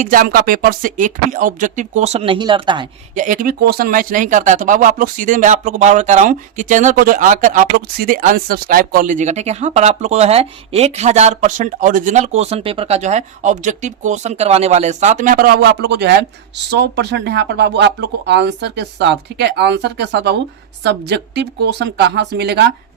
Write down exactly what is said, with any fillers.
Exam का paper से एक भी ऑब्जेक्टिव क्वेश्चन नहीं लड़ता है या एक भी क्वेश्चन मैच नहीं करता है तो बाबू आप लोग सीधे मैं आप लोग को बार बार कर रहा हूँ कि चैनल को जो आकर आप लोग सीधे अनसब्सक्राइब कर लीजिएगा, ठीक है। यहाँ पर आप लोग को है एक हजार परसेंट ओरिजिनल क्वेश्चन पेपर का जो है ऑब्जेक्टिव क्वेश्चन करवाने वाले हैं। साथ में यहाँ पर बाबू आप लोग को जो है सौ परसेंट यहाँ पर बाबू आप लोग को आंसर के साथ, ठीक है, आंसर के साथ बाबू सब्जेक्टिव क्वेश्चन कहाँ से मिलेगा